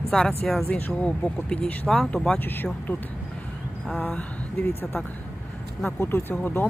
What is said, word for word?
Зараз я з іншого боку підійшла, то бачу, що тут, дивіться, так, на куту цього дому